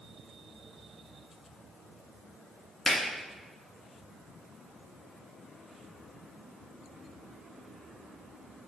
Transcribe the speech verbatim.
(no speech)